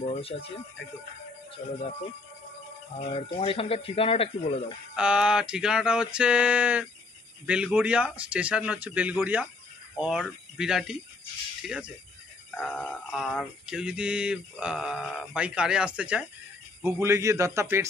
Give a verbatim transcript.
বয়স আছে একদম। চলো দেখো, আর তোমার এখানকার ঠিকানাটা একটু বলে দাও। ঠিকানাটা হচ্ছে বেলগড়িয়া স্টেশন, হচ্ছে বেলগড়িয়া और বিরাটি, ঠিক আছে। আর কেউ যদি বাই কারে আসতে চায়, গুগলে গিয়ে দত্তা পেটস